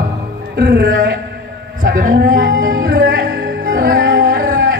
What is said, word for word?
Rek, sakit rek, rek, rek.